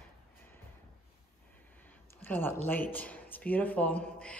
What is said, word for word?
Look at all that light. It's beautiful.